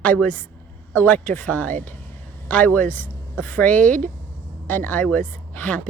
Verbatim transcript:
I was electrified. I was afraid and I was happy.